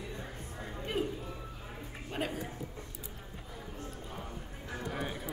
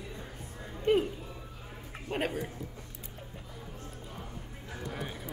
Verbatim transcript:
Dude, whatever.